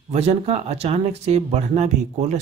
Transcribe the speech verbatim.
वजन का अचानक से बढ़ना भी कोलेस्ट्रॉल